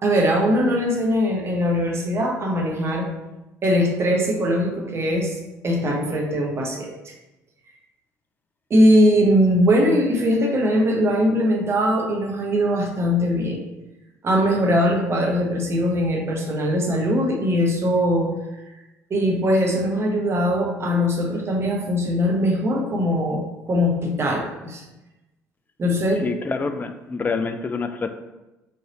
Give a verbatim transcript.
A ver, a uno no le enseñan en, en la universidad a manejar el estrés psicológico que es estar enfrente de un paciente. Y bueno, y fíjate que lo ha, lo ha implementado y nos ha ido bastante bien. Han mejorado los cuadros depresivos en el personal de salud y eso, y pues eso nos ha ayudado a nosotros también a funcionar mejor como, como hospital, pues. No sé. Sí, claro, re- realmente es una estrategia